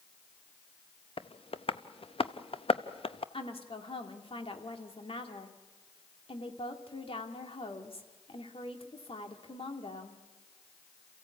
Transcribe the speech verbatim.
I must go home and find out what is the matter." And they both threw down their hoes and hurried to the side of Kumongo.